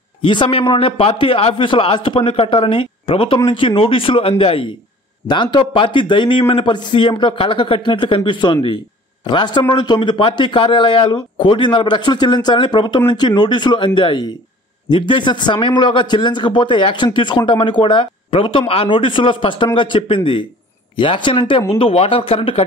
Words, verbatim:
ఈ సమయంలోనే పార్టీ ఆఫీసుల ఆస్తి పన్ను కట్టాలని ప్రభుత్వం నుంచి నోటీసులు అందాయి. దాంతో పార్టీ దయనీయమైన పరిస్థితి ఏమిటో కళక కట్టినట్లు కనిపిస్తోంది. రాష్ట్రంలోని తొమ్మిది పార్టీ కార్యాలయాలు కోటి నలభై లక్షలు చెల్లించాలని ప్రభుత్వం నుంచి నోటీసులు అందాయి. నిర్దేశిత సమయంలోగా చెల్లించకపోతే యాక్షన్ తీసుకుంటామని కూడా ప్రభుత్వం ఆ నోటీసులో స్పష్టంగా చెప్పింది. యాక్షన్ అంటే ముందు వాటర్ కరెంటు